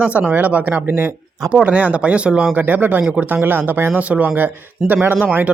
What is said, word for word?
தான் சார் நான் வேலை பார்க்குறேன் அப்படின்னு. அப்போ உடனே அந்த பையன் சொல்லுவாங்க, டேப்லெட் வாங்கி கொடுத்தாங்கல்ல அந்த பையன் தான் சொல்லுவாங்க, இந்த மேடம் தான் வாங்கிட்டு